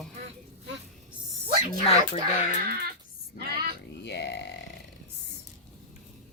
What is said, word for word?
Sniper game. Sniper, yes.